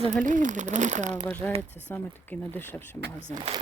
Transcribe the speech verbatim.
Взагалі Бідронка вважається саме такий найдешевший магазин.